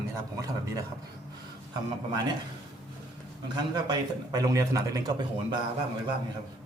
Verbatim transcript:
นี่ครับผมก็ทำแบบนี้แหละครับทำมาประมาณเนี้ยบางครั้งก็ไปไปโรงเรียนสนามเด็กเล่นก็ไปโหนบาร์บ้างอะไรบ้างนะครับ